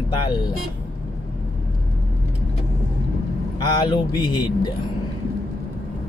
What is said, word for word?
Tal alubihid.